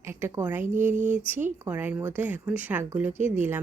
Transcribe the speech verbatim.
একটা কড়াই নিয়ে নিয়েছি, কড়াইয়ের মধ্যে এখন শাকগুলোকে দিলাম।